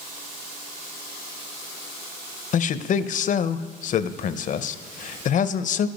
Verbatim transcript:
"I should think so," said the princess. "It hasn't so